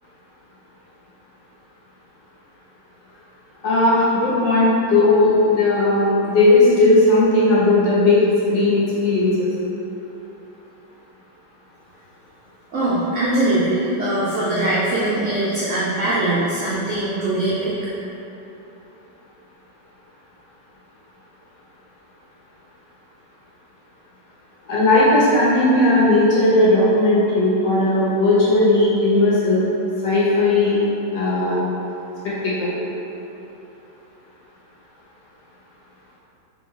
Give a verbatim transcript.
Uh, good point, though the there is still something about the big screen experiences. Oh, absolutely. Uh, for the right film, it's unparalleled, something truly epic. Uh, like a stunning uh, nature uh, documentary or a virtually immersive sci-fi uh, spectacle.